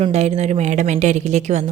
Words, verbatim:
ഉണ്ടായിരുന്ന ഒരു മേഡം എൻ്റെ അരികിലേക്ക് വന്നു.